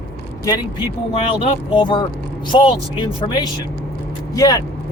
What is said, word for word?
getting people riled up over false information. Yet,